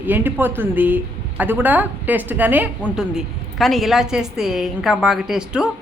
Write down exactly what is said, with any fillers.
ఎండిపోతుంది, అది కూడా టేస్ట్గానే ఉంటుంది. కానీ ఇలా చేస్తే ఇంకా బాగా టేస్టు